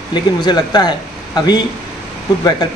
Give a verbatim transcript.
लेकिन मुझे लगता है अभी कुछ वैकल्पिक